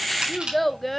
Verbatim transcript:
You go, girl.